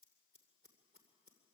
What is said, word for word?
(no speech)